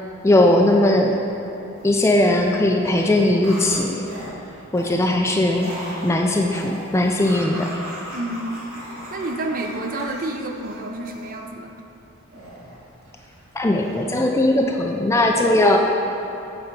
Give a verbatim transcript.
有那么一些人可以陪着你一起，我觉得还是蛮幸福、蛮幸运的。那你在美国交的第一个朋友是什么样子的？在美国交的第一个朋友，那就要